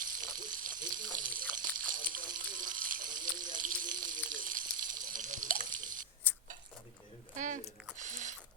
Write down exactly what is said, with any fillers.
Hı.